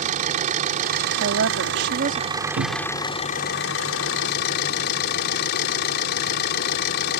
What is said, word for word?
However, she wasn't.